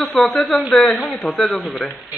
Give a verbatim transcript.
어 세졌는데 형이 더 세져서 그래.